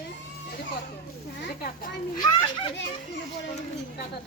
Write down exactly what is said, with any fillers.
এটা কত? এটা কাটা।